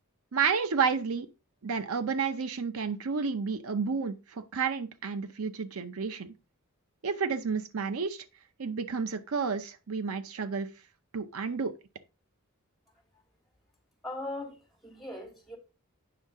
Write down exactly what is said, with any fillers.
Managed wisely, then urbanization can truly be a boon for current and the future generation. If it is mismanaged, it becomes a curse we might struggle f- to undo it. Uh, yes,